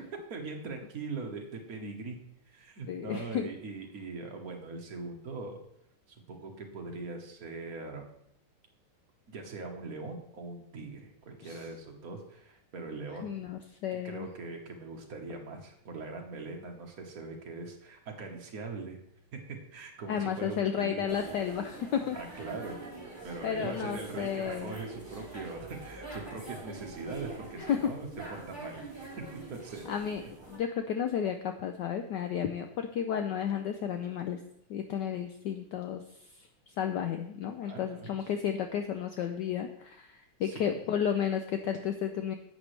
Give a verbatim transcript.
bien tranquilo, de, de pedigrí, ¿no? Y, y, y bueno, el segundo supongo que podría ser ya sea un león o un tigre, cualquiera de esos dos, pero el león No sé. creo que, que me gustaría más por la gran melena, no sé, se ve que es acariciable, como si Además fuera es un el rey de la perrito. selva. Ah, claro, pero ahí va Pero a ser no el rey que sé. acoge su propio, sus propias necesidades, porque si no, se porta mal. Entonces, A mí, yo creo que no sería capaz, ¿sabes? Me daría miedo, porque igual no dejan de ser animales y tener instintos salvajes, ¿no? ah, Entonces, como que siento que eso no se olvida y que sí, por lo menos, ¿qué tal tú estés durmiendo?